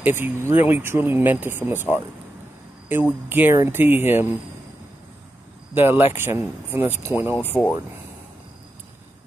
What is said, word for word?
if he really truly meant it from his heart, it would guarantee him the election from this point on forward.